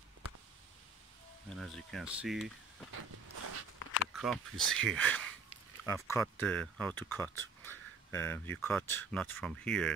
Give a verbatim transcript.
And as you can see, the cup is here. I've cut the how to cut. Uh, you cut not from here.